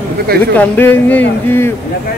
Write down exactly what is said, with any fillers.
ഇത് കണ്ടു കഴിഞ്ഞാൽ എനിക്ക്